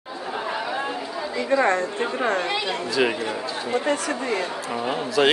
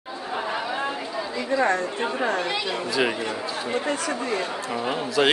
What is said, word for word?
Играют, играют. Где играют? Вот эти две. А, за